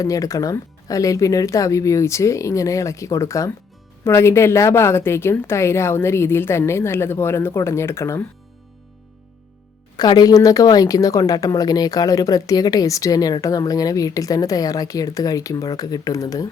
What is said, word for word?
കളഞ്ഞെടുക്കണം. അല്ലെങ്കിൽ പിന്നെ ഒരു തവി ഉപയോഗിച്ച് ഇങ്ങനെ ഇളക്കി കൊടുക്കാം. മുളകിൻ്റെ എല്ലാ ഭാഗത്തേക്കും തൈരാവുന്ന രീതിയിൽ തന്നെ നല്ലതുപോലെ ഒന്ന് കുടഞ്ഞെടുക്കണം. കടയിൽ നിന്നൊക്കെ വാങ്ങിക്കുന്ന കൊണ്ടാട്ട മുളകിനേക്കാൾ ഒരു പ്രത്യേക ടേസ്റ്റ് തന്നെയാണ് കേട്ടോ നമ്മളിങ്ങനെ വീട്ടിൽ തന്നെ തയ്യാറാക്കി എടുത്ത് കഴിക്കുമ്പോഴൊക്കെ കിട്ടുന്നത്.